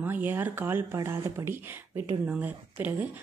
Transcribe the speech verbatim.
யாரும் கால் படாதபடி விட்டுடணுங்க. பிறகு